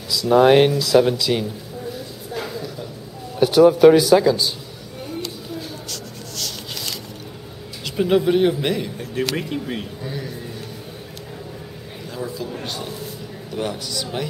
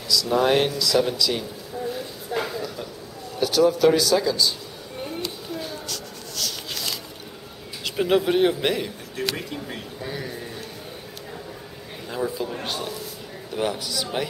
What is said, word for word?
It's nine seventeen. I still have thirty seconds. There's been no video of me. They're making me. Mm. Now we're filming just like the box. This is my